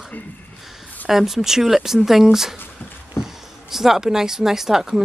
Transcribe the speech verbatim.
um, some tulips and things. So that'll be nice when they start coming